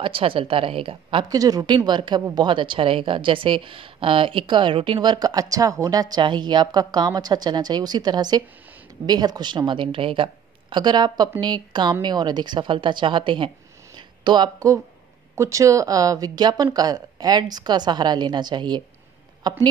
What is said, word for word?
अच्छा चलता रहेगा। आपके जो रूटीन वर्क है वो बहुत अच्छा रहेगा। जैसे एक रूटीन वर्क अच्छा होना चाहिए, आपका काम अच्छा चलना चाहिए, उसी तरह से बेहद खुशनुमा दिन रहेगा। अगर आप अपने काम में और अधिक सफलता चाहते हैं तो आपको कुछ विज्ञापन का, एड्स का सहारा लेना चाहिए। अपनी